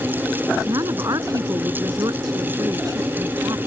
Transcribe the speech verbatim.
None of our people would resort to a way to attract